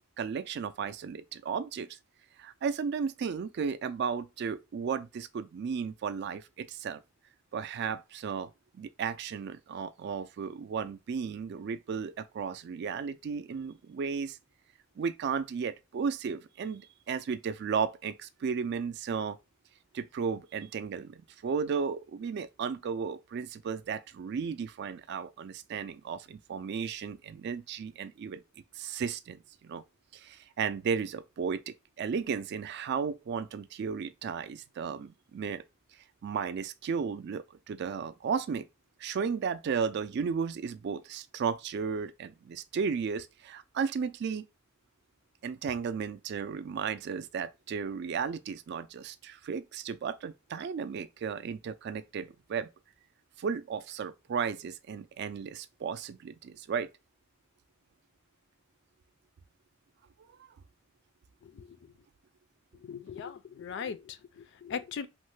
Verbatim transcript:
collection of isolated objects. I sometimes think uh, about uh, what this could mean for life itself. Perhaps uh, the action uh, of uh, one being ripple across reality in ways we can't yet perceive, and as we develop experiments uh, to probe entanglement further, we may uncover principles that redefine our understanding of information, energy, and even existence, you know. And there is a poetic elegance in how quantum theory ties the mi- minuscule to the cosmic, showing that uh, the universe is both structured and mysterious. Ultimately, entanglement uh, reminds us that uh, reality is not just fixed but a dynamic, uh, interconnected web full of surprises and endless possibilities, right? Yeah, right. Actually,